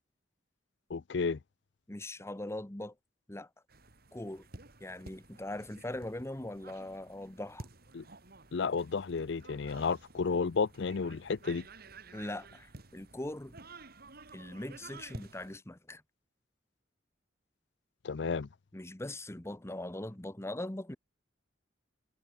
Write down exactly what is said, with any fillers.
اوكي. مش عضلات بطن، لا، كور. يعني انت عارف الفرق ما بينهم ولا اوضحها؟ لا وضح لي يا ريت، يعني انا عارف الكور هو البطن يعني والحته دي. لا، الكور الميد سيكشن بتاع جسمك. تمام. مش بس البطن او عضلات بطن، عضلات بطن